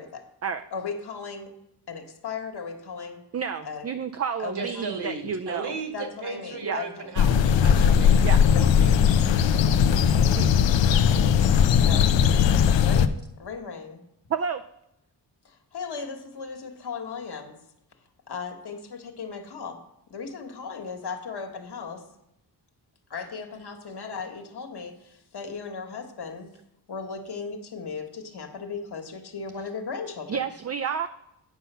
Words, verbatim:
All right. Are we calling an expired, or are we calling? No, a, you can call a, a lead, lead that you know. Lead That's that what I mean. Yeah. Open house. Yeah. Ring, ring. Hello. Haley, this is Liz with Keller Williams. Uh, thanks for taking my call. The reason I'm calling is after our open house, or at the open house we met at, you told me that you and your husband were looking to move to Tampa to be closer to your, one of your grandchildren. Yes, we are.